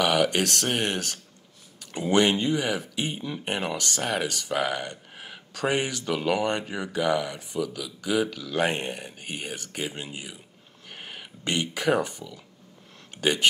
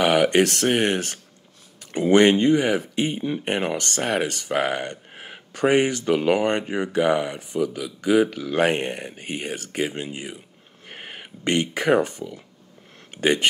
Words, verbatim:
Uh, it says, when you have eaten and are satisfied, praise the Lord your God for the good land he has given you. Be careful that